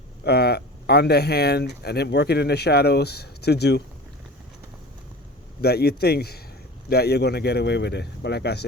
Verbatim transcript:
uh, underhand and him working in the shadows to do, that you think that you're going to get away with it. But like I said,